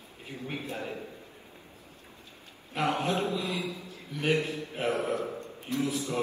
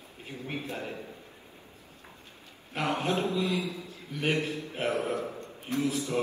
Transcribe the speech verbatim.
if you read that in. Now, how do we make uh, use